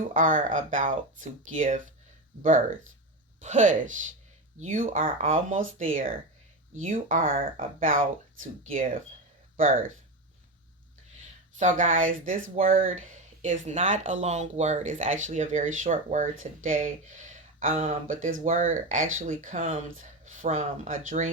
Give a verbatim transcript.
You are about to give birth. Push. You are almost there. You are about to give birth. So guys, this word is not a long word. It's actually a very short word today. Um, but this word actually comes from a dream